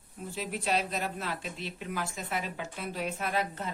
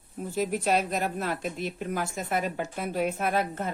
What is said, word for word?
मुझे भी चाय वगैरह बना के दी, फिर माशाल्लाह सारे बर्तन धोए, सारा घर